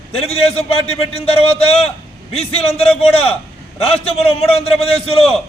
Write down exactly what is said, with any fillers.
Telugu Desam party పెట్టిన తర్వాత బీసీలందరూ కూడా రాష్ట్రంలో ఉమ్మడి ఆంధ్రప్రదేశ్ లో